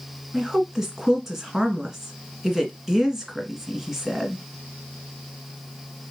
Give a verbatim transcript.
I hope this quilt is harmless. If it is crazy, he said.